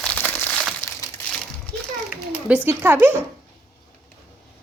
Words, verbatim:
Biscuit খাবি?